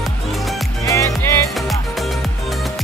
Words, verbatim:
(no speech)